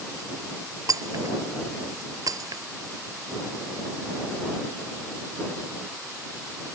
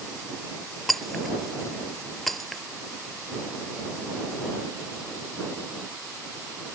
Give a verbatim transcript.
(no speech)